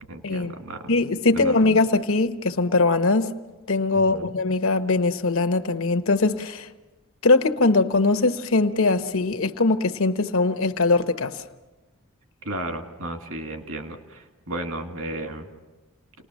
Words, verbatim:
Entiendo, Eh, nada. sí, sí tengo Bueno, amigas aquí que son peruanas, tengo ujú, una amiga venezolana también, entonces creo que cuando conoces gente así es como que sientes aún el calor de casa. claro, no, sí, entiendo. Bueno, eh,